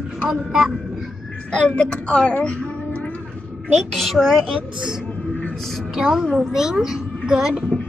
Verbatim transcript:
on the back of the car. Make sure it's still moving good.